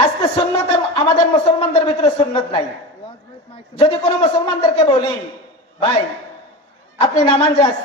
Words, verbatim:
আজকে সুন্নতের আমাদের মুসলমানদের ভিতরে সুন্নত নাই। যদি কোনো মুসলমানদেরকে বলি ভাই আপনি নামাজে